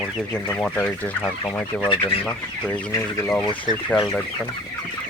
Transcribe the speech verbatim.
মুরগির কিন্তু মর্টালিটির হার কমাইতে পারবেন না। তো এই জিনিসগুলো অবশ্যই খেয়াল রাখবেন।